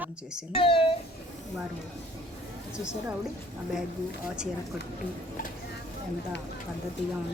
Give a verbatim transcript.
చేశాను. వారు చూసారు ఆవిడ ఆ బ్యాగు ఆ చీర కట్టు ఎంత పద్ధతిగా